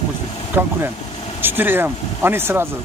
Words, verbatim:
конкурентов. четыре эм. Они сразу